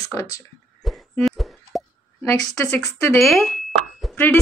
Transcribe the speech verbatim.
తీసుకోవచ్చు. నెక్స్ట్ సిక్స్త్ది ప్రిడి